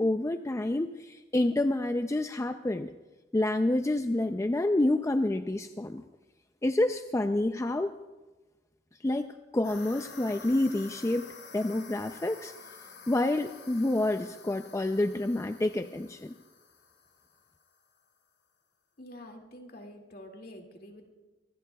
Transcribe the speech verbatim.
over time, intermarriages happened, languages blended, and new communities formed. It's just funny how, like, commerce quietly reshaped demographics while wars got all the dramatic attention. Yeah, I think I totally agree with